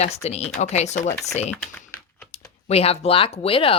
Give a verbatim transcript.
Destiny. Okay, so let's see. We have Black Widow.